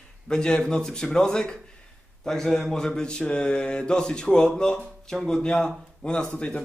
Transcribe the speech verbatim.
Będzie w nocy przymrozek, także może być dosyć chłodno w ciągu dnia. U nas tutaj